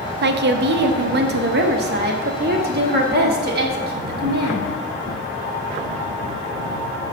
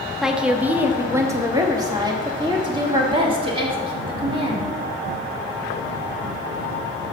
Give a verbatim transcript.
Nike obediently went to the riverside, prepared to do her best to execute the command.